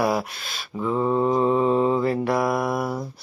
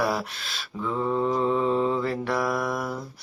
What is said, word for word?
Govinda